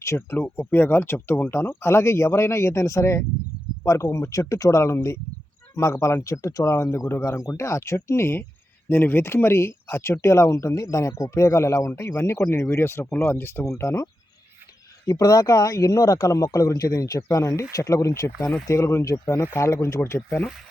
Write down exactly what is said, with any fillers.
చెట్లు ఉపయోగాలు చెప్తూ ఉంటాను. అలాగే ఎవరైనా ఏదైనా సరే వారికి ఒక చెట్టు చూడాలని ఉంది, మాకు పలానా చెట్టు చూడాలని గురువుగారు అనుకుంటే ఆ చెట్టుని నేను వెతికి మరి ఆ చెట్టు ఎలా ఉంటుంది, దాని యొక్క ఉపయోగాలు ఎలా ఉంటాయి, ఇవన్నీ కూడా నేను వీడియోస్ రూపంలో అందిస్తూ ఉంటాను. ఇప్పటిదాకా ఎన్నో రకాల మొక్కల గురించి అయితే నేను చెప్పానండి. చెట్ల గురించి చెప్పాను, తీగల గురించి చెప్పాను, కాళ్ళ గురించి కూడా చెప్పాను.